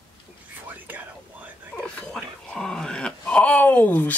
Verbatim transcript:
forty got a one. I got forty-one. Oh,